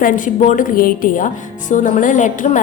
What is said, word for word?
Friendship bond create ചെയ്യുക. So നമ്മൾ letter